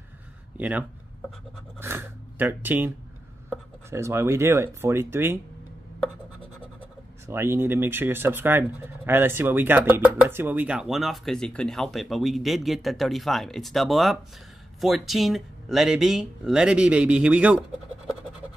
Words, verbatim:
You know? thirteen. That's why we do it. forty-three. So why you need to make sure you're subscribed. Alright, let's see what we got, baby. Let's see what we got. One off because they couldn't help it. But we did get the thirty-five. It's double up. fourteen. Let it be. Let it be, baby. Here we go.